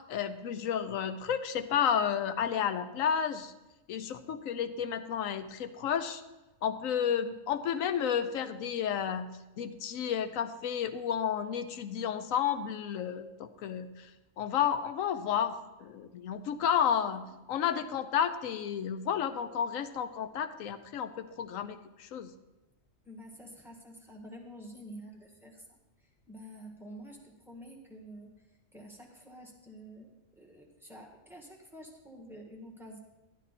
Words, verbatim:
euh, plusieurs euh, trucs, je sais pas, euh, aller à la plage. Et surtout que l'été maintenant est très proche. On peut, on peut même euh, faire des, euh, des petits euh, cafés où on étudie ensemble. euh, donc, euh, on va, on va en voir. Euh, mais en tout cas, euh, on a des contacts et voilà, donc on reste en contact et après on peut programmer quelque chose. Bah, ça sera, ça sera vraiment génial de faire ça. Bah, pour moi, je te promets que, que à chaque fois, je te, euh, qu'à qu'à chaque fois, je trouve une occasion